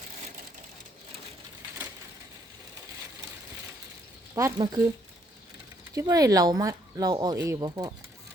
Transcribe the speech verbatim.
ปัดมาคือที่ว่าเรามาเราออกเองบ่พ่อ